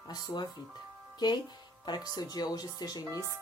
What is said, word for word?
a sua vida, ok? Para que o seu dia hoje seja início